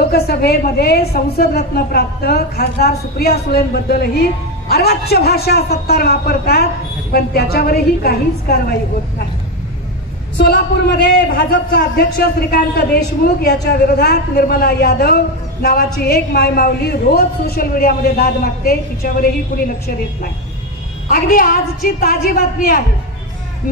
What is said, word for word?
लोकसभेमध्ये संसद रत्न प्राप्त खासदार सुप्रिया सुळेंबद्दलही अर्वाच्य भाषा सत्तार वापरतात, पण त्याच्यावरही काहीच कारवाई होत नाही. सोलापूरमध्ये भाजपचा अध्यक्ष श्रीकांत देशमुख याच्या विरोधात निर्मला यादव नावाची एक मायमाऊली रोज सोशल मीडियामध्ये दाद मागते, तिच्यावरही कुणी लक्ष देत नाही. अगदी आजची ताजी बातमी आहे.